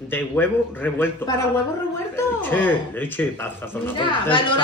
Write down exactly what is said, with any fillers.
De huevo revuelto. ¿Para huevo revuelto? Leche, leche, pasa. Mira, valora